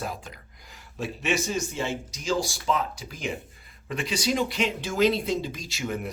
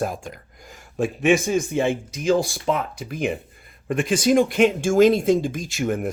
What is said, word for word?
out there. Like, this is the ideal spot to be in, where the casino can't do anything to beat you in this